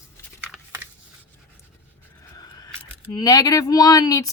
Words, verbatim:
Negative one needs